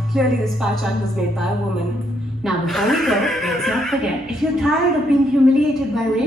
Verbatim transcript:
Clearly this pageant was made by a woman. Now before we go, let's not forget, if you're tired of being humiliated by rape,